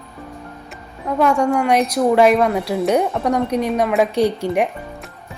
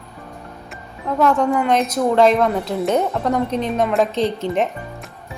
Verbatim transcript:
അപ്പോൾ പാത്രം നന്നായി ചൂടായി വന്നിട്ടുണ്ട്. അപ്പോൾ നമുക്കിനി നമ്മുടെ കേക്കിൻ്റെ